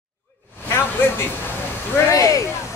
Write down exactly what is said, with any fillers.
Count with me. Three.